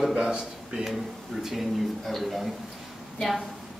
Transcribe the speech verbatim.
The best beam routine you've ever done? No.